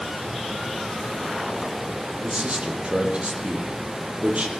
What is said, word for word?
The sister tried to speak, but she